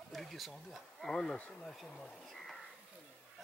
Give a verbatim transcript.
Rügi sandı. Anlasın.